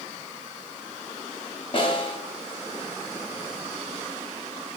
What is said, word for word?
(no speech)